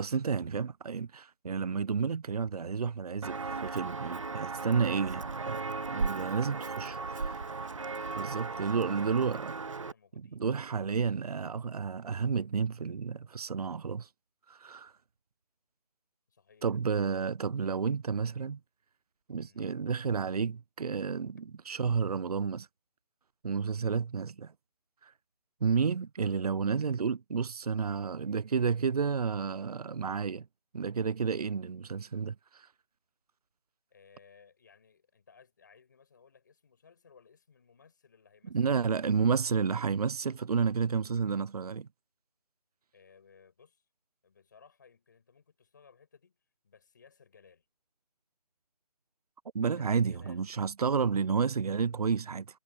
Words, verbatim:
أصل أنت يعني فاهم يعني يعني لمّا يضم لك كريم عبد العزيز وأحمد عز في فيلم هتستنى إيه؟ يعني لازم تخش. بالضبط دول دول دول حاليًا أغ أ أهم اتنين في ال في الصناعة خلاص. طب طب لو أنت مثلًا بس داخل عليك شهر رمضان مثلًا ومسلسلات نازلة، مين اللي لو نزل تقول بُص أنا ده كده، كده معايا، ده كده، كده in المسلسل ده؟ لا، لأ، الممثل اللي هيمثل فتقول أنا كده، كده المسلسل ده أنا هاتفرج عليه. خُد بالك عادي أنا مش هاستغرب لإن هو ياسر جلال كويس عادي.